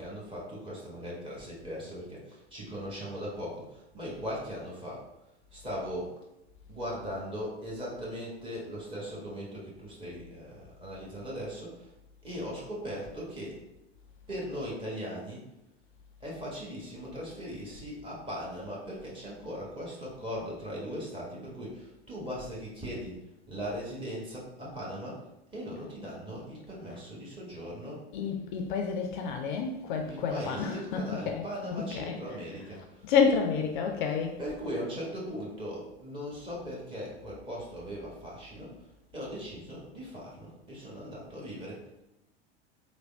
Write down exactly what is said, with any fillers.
anno fa, tu questa magari te la sei persa perché ci conosciamo da poco, ma io qualche anno fa stavo guardando esattamente lo stesso argomento che tu stai eh, analizzando adesso e ho scoperto che per noi italiani è facilissimo trasferirsi a Panama perché c'è ancora questo accordo tra i due stati per cui tu basta che chiedi la residenza a Panama e loro ti danno il permesso di soggiorno. Il, il paese del canale? Quel, il paese del canale, okay. Panama, okay. Centro America. Centro America, ok. Per cui a un certo punto, non so perché quel posto aveva fascino e ho deciso di farlo e sono andato a vivere